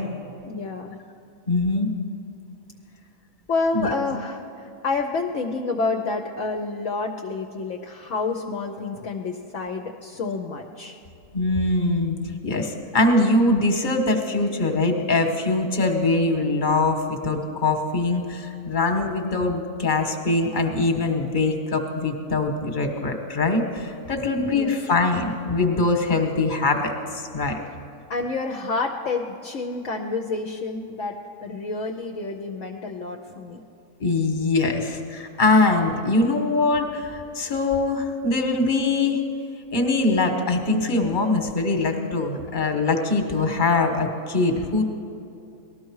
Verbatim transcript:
Yeah. Mm-hmm. Well, uh, Yes. I have been thinking about that a lot lately, like how small things can decide so much. Hmm. Yes, and you deserve that future, right? A future where you laugh without coughing, run without gasping, and even wake up without regret, right? That will be Yes. fine with those healthy habits, right? And your heart touching conversation that really, really meant a lot for me. Yes, and you know what? So there will be any luck. I think so. Your mom is very luck to uh, lucky to have a kid who